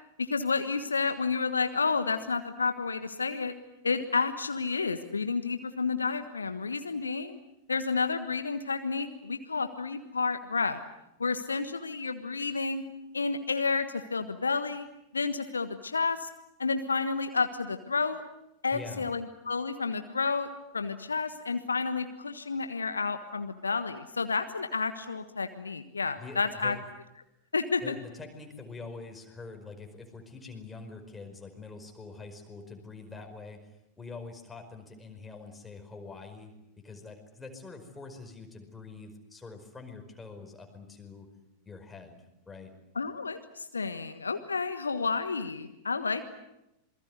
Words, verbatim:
Because what you said when you were like, oh, that's not the proper way to say it, it actually is breathing deeper from the diaphragm. Reason being, there's another breathing technique we call three-part breath, where essentially you're breathing in air to fill the belly, then to fill the chest, and then finally up to the throat, exhaling yeah. slowly from the throat, from the chest, and finally pushing the air out from the belly. So that's an actual technique. Yeah, the, that's the, actually. the, the technique that we always heard, like if, if we're teaching younger kids, like middle school, high school, to breathe that way, we always taught them to inhale and say Hawaii, because that, that sort of forces you to breathe sort of from your toes up into your head, right? Oh, interesting. Okay, Hawaii. I like it.